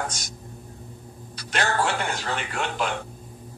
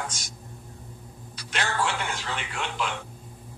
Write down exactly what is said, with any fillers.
Their equipment is really good, but